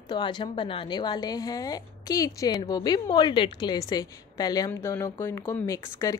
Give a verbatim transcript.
तो आज हम बनाने वाले हैं की चेन, वो भी मोल्डेड क्ले से। पहले हम दोनों को इनको मिक्स कर